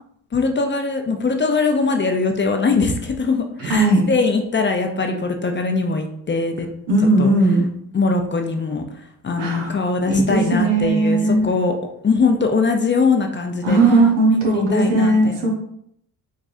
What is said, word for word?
ポルトガル、ポルトガル語までやる予定はないんですけど、はい、スペイン行ったらやっぱりポルトガルにも行って、でちょっとモロッコにもあの顔を出したいなっていう、いいそこを本当同じような感じで巡りたいなって。